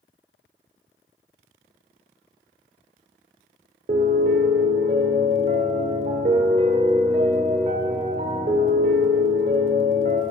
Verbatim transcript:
(no speech)